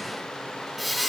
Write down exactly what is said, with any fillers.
(no speech)